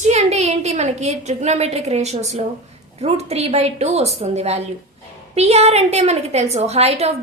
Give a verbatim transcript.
G అంటే ఏంటి, మనకి ట్రిగ్నోమెట్రిక్ రేషియోస్ లో రూట్ త్రీ బై టూ వస్తుంది వాల్యూ. పిఆర్ అంటే మనకి తెలుసు హైట్ ఆఫ్